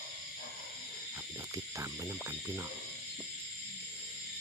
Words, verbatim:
เดี๋ยวติดตามไปนำกันพี่น้อง